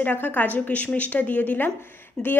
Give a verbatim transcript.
রাখা কাজু কিশমিশটা দিয়ে দিলাম, দিয়ে